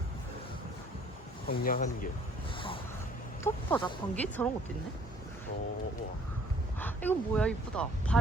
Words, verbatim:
황량한 게. 어. 토퍼 자판기? 저런 것도 있네. 어. 이건 뭐야, 이쁘다.